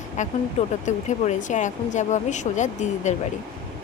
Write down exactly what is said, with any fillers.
এখন টোটোতে উঠে পড়েছি আর এখন যাব আমি সোজা দিদিদের বাড়ি।